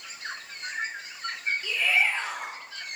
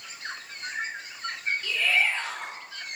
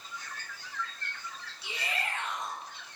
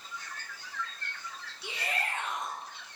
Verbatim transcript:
(no speech)